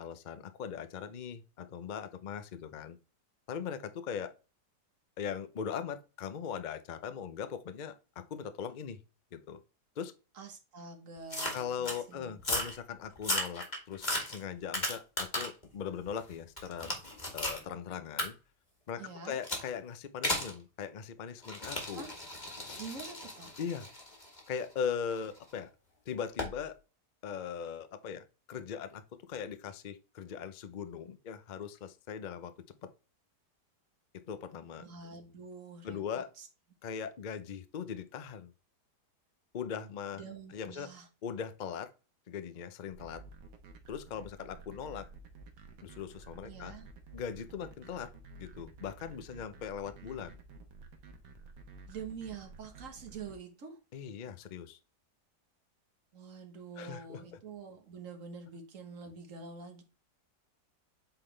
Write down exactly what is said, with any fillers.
alasan, "Aku ada acara nih," atau "Mbak," atau "Mas," gitu kan. Tapi mereka tuh kayak yang bodo amat, "Kamu mau ada acara, mau enggak, pokoknya aku minta tolong ini," gitu. Terus Astaga, kalau iya sih. heeh, kalau misalkan aku nolak terus sengaja maksudnya aku bener-bener nolak nih ya secara, eee, terang-terangan, mereka tuh Iya. kayak kayak ngasih punishment kayak ngasih punishment ke aku. Hah? Gimana tuh, Kak? Iya, kayak, eee, apa ya, tiba-tiba, eee, apa ya, kerjaan aku tuh kayak dikasih kerjaan segunung yang harus selesai dalam waktu cepet. Itu pertama. Waduh, repot Kedua, sih. kayak gaji tuh jadi ditahan. Udah mah Dan ya maksudnya wah. udah telat gajinya, sering telat, terus kalau misalkan aku nolak, desur-desus sama mereka, Iya. gaji tuh makin telat gitu, bahkan bisa nyampe lewat bulan. Demi apa, Kak, sejauh itu? Iya, serius. Waduh, itu bener-bener bikin lebih galau lagi.